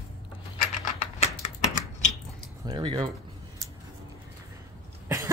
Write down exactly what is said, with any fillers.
There we go.